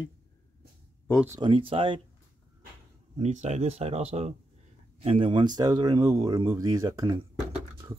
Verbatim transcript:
bolts on each side, on each side, this side also. And then once those are removed, we'll remove these that couldn't hook